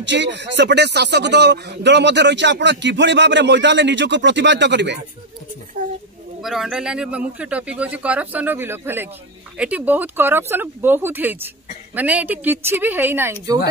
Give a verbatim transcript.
सेपटे शासक दल मध्य रही आप किभली भाव में मैदान में निजक प्रतिपादित करेंगे? मोर अंडरलाइन मुख्य टॉपिक होची करप्शन रो विलोप हेले एटी बहुत करप्शन बहुत हेछि माने एटी किछि भी हेइ नाही जो